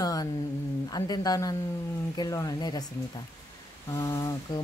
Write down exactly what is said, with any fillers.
안 된다는 결론을 내렸습니다. 어, 그